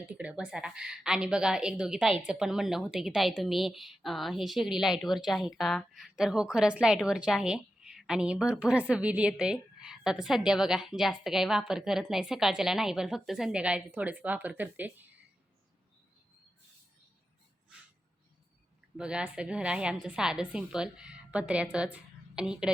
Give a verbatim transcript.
तिकडं बसारा. आणि बघा एक दोघी ताईचं पण म्हणणं होतं की ताई तुम्ही हे शेगडी लाईटवरची आहे का, तर हो खरंच लाईटवरची आहे आणि भरपूर असं बिल येतं आहे. आता सध्या बघा जास्त काही वापर करत नाही, सकाळच्याला नाही पण फक्त संध्याकाळचे थोडंसं वापर करते. बघा असं घर आहे आमचं साधं सिंपल पत्र्याचंच. आणि इकडं